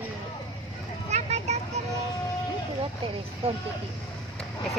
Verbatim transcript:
Lotte Risconti.